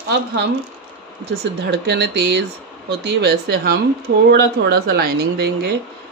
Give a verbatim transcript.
अब हम जैसे धड़कनें तेज़ होती है वैसे हम थोड़ा थोड़ा सा लाइनिंग देंगे